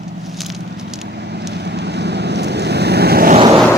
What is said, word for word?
(no speech)